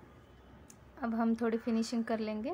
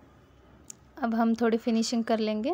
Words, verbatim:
अब हम थोड़ी फिनिशिंग कर लेंगे।